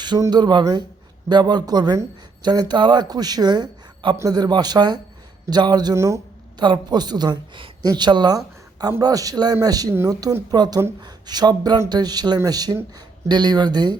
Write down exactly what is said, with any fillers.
সুন্দরভাবে ব্যবহার করবেন, যেন তারা খুশি হয়ে আপনাদের বাসায় যাওয়ার জন্য তারা প্রস্তুত হয়। ইনশাল্লাহ আমরা সেলাই মেশিন নতুন পুরাতন সব ব্র্যান্ডের সেলাই মেশিন ডেলিভারি দিই।